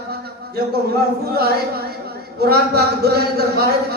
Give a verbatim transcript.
जेको महफूज आहे क़ुरान पाक दुनिया जे दरबार